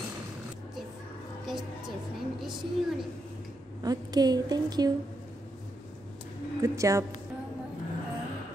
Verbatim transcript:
Stefan is unique. Okay, thank you. Good job.